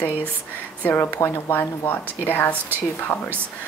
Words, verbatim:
this zero point one watt. It has two powers.